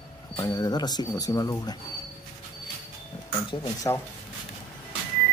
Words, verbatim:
Mọi người rất là xịn của Shimano này. Đằng trước đằng sau